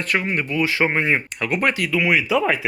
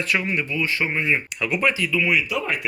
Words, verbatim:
Чому не було що мені робити, і думаю, давайте